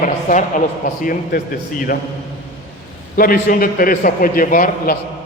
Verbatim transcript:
abrazar a los pacientes de SIDA. La misión de Teresa fue llevar las